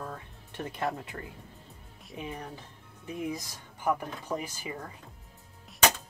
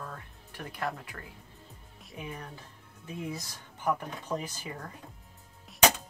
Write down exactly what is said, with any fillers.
to the cabinetry. And these pop into place here.